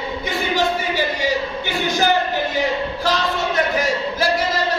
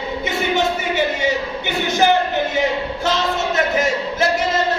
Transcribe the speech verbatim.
किसी बस्ती के लिए, किसी शहर के लिए खास होते थे, लेकिन